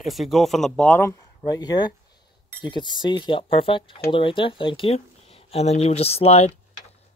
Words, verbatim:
If you go from the bottom right here, you could see, yeah, perfect. Hold it right there. Thank you. And then you would just slide